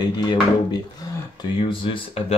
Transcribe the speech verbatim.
idea will be to use this adapter